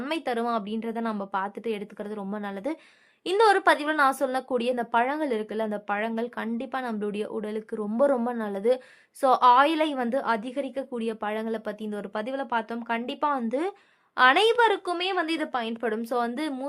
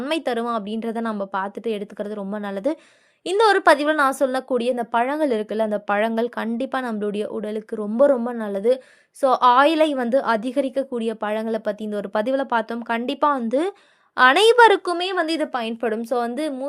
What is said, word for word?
நன்மை தருமா அப்படின்றத நம்ம பார்த்துட்டு எடுத்துக்கிறது ரொம்ப நல்லது. இந்த ஒரு பதிவில் நான் சொல்லக்கூடிய இந்த பழங்கள் இருக்குல்ல, அந்த பழங்கள் கண்டிப்பாக நம்மளுடைய உடலுக்கு ரொம்ப ரொம்ப நல்லது. ஸோ ஆயிலை வந்து அதிகரிக்கக்கூடிய பழங்களை பற்றி இந்த ஒரு பதிவில் பார்த்தோம். கண்டிப்பாக வந்து அனைவருக்குமே வந்து இது பயன்படும். ஸோ வந்து